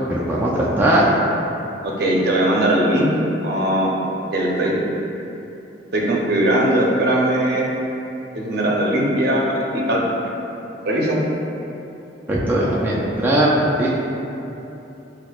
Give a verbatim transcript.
que lo podemos tratar. Ok, te voy a mandar el link. Oh, ok, lo estoy, estoy configurando. Espérame. Estoy generando limpia y tal. Revisa. Perfecto, déjame entrar. Sí.